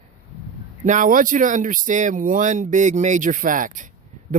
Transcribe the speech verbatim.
Now, I want you to understand one big major fact.